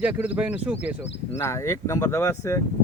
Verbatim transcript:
ખેડૂત ભાઈ નું શું કહેશો? ના, એક નંબર દવા છે.